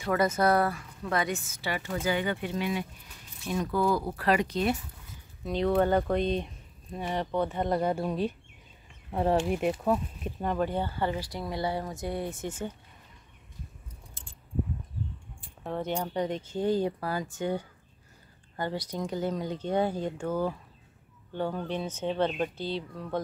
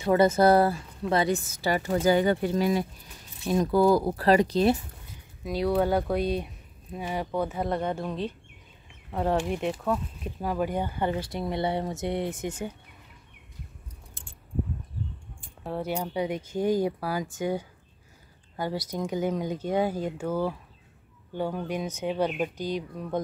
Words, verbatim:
थोड़ा सा बारिश स्टार्ट हो जाएगा फिर मैंने इनको उखाड़ के न्यू वाला कोई पौधा लगा दूंगी। और अभी देखो कितना बढ़िया हार्वेस्टिंग मिला है मुझे इसी से। और यहाँ पर देखिए ये पांच हार्वेस्टिंग के लिए मिल गया। ये दो लॉन्ग बीन्स है, बरबटी बोल